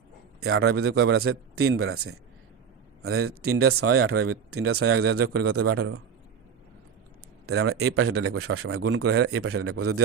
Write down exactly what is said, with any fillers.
এই আঠারোর ভিতরে কয়বার আছে তিনবার আছে মানে তিনটা ছয় আঠারোর ভিতরে তিনটা ছয় এক জায়গায় যোগ করে কত হবে আঠারো তাহলে আমরা এই পাশেটা লিখবো সবসময় গুণ করে এই পাশেটা লিখবো যদি